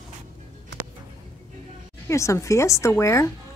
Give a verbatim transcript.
Here's some Fiesta wear.